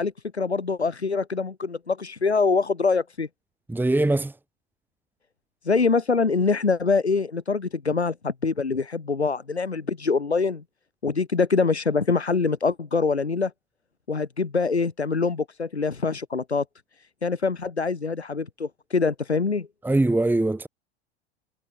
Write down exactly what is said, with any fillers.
عليك فكرة برضو أخيرة كده ممكن نتناقش فيها وآخد رأيك فيها. زي ايه مثلا؟ زي مثلا إن إحنا بقى إيه نتارجت الجماعة الحبيبة اللي بيحبوا بعض، نعمل بيدج أونلاين، ودي كده كده مش هيبقى في محل متأجر ولا نيلة، وهتجيب بقى إيه تعمل لهم بوكسات اللي هي فيها شوكولاتات، يعني فاهم، حد عايز يهادي حبيبته كده، أنت فاهمني؟ ايوه ايوه